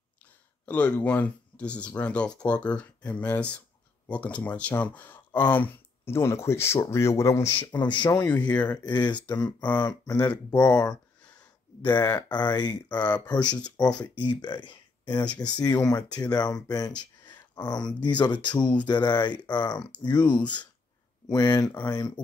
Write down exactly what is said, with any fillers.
Hello everyone, this is Randolph Parker, M S. Welcome to my channel. Um, I'm doing a quick short video. What I'm what I'm showing you here is the uh, magnetic bar that I uh, purchased off of eBay. And as you can see on my tear down bench, um, these are the tools that I um, use when I'm